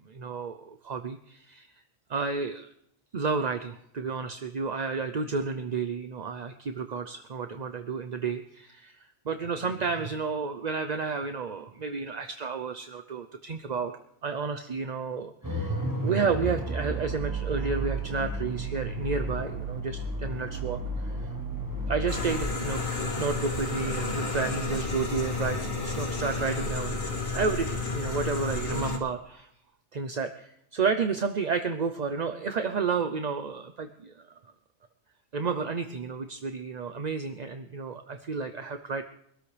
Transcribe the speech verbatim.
you know hobby. I love writing. To be honest with you, I I do journaling daily. You know, I, I keep records of what what I do in the day. But you know, sometimes you know when I when I have you know maybe you know extra hours you know to, to think about. I honestly you know we have we have as I mentioned earlier we have chinar trees here nearby. You know, just ten minutes walk. I just take the you know, notebook with me and with pen and just go there, write, so start writing down everything, you know, whatever I remember, things that. So writing is something I can go for. You know, if I if I love, you know, if I uh, remember anything, you know, which is very you know amazing, and, and you know, I feel like I have to write